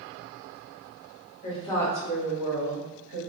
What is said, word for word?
Her thoughts were the world, her